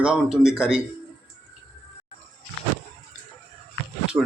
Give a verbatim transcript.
గా ఉంటుంది కర్రీ.